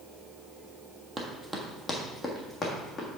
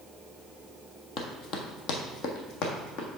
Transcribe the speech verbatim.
(no speech)